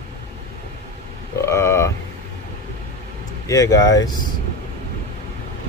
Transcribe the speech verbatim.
So, uh, yeah, guys.